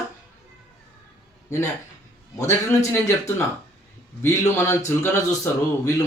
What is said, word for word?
నేను మొదటి నుంచి నేను చెప్తున్నా, వీళ్ళు మనం చులకన చూస్తారు, వీళ్ళు